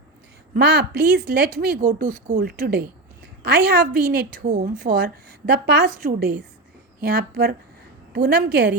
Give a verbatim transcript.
Ma, please let me go to school today. I have been at home for the past two days. यहाँ पर पूनम कह रही